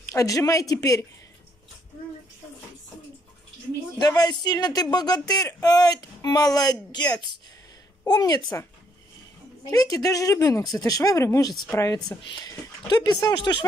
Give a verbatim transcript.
Отжимай теперь. Давай сильно, ты богатырь. Ай, молодец. Умница. Видите, даже ребенок с этой шваброй может справиться. Кто писал, что швабра...